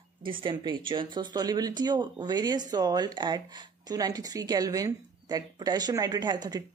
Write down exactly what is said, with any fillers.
this temperature. So solubility of various salt at two ninety-three Kelvin, that potassium nitrate has